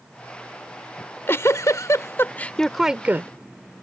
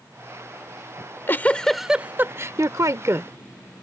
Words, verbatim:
You're quite good.